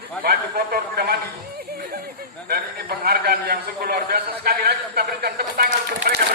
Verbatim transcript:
baju kotor udah mandi. Dan ini penghargaan yang luar biasa. Sekali lagi kita berikan tepuk tangan untuk mereka.